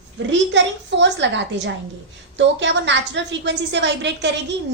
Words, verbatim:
Recurring force लगाते जाएंगे तो क्या वो नेचुरल फ्रीक्वेंसी से वाइब्रेट करेगी?